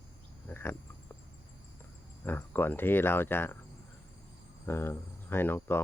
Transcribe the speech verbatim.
นะครับก่อนที่เราจะให้น้องตอง